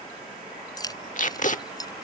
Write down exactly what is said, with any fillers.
(no speech)